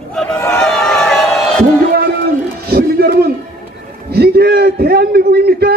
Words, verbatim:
존경하는 시민 여러분, 이게 대한민국입니까?